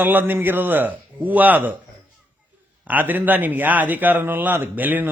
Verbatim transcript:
ಅಲ್ಲ ನಿಮ್ಗಿರೋದು ಹೂವ ಅದು. ಆದ್ರಿಂದ ನಿಮ್ಗೆ ಯಾವ ಅಧಿಕಾರನೂ ಇಲ್ಲ, ಅದಕ್ಕೆ ಬೆಲೆನೂ